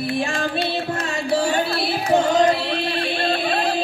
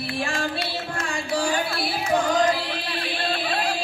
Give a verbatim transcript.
আমি ভাগরি পড়ি